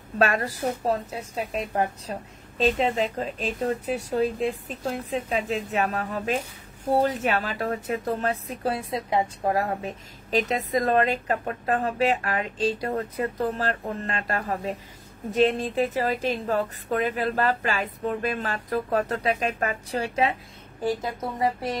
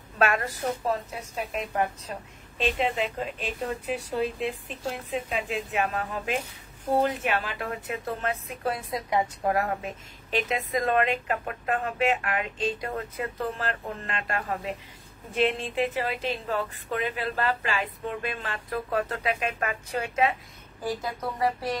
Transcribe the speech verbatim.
বারোশো পঞ্চাশ টাকায় পাচ্ছ। এটা দেখো, এটা হচ্ছে শহীদের সিকোয়েন্সের কাজের জামা হবে, ফুল জামাটা হচ্ছে তোমার সিকোয়েন্সের কাজ করা হবে। এটা সালোয়ারের কাপড়টা হবে, আর এইটা হচ্ছে তোমার ওড়নাটা হবে। যে নিতে চাও এটা ইনবক্স করে ফেলবা। প্রাইস পড়বে মাত্র কত টাকায় পাচ্ছ এটা? এটা তোমরা পেয়ে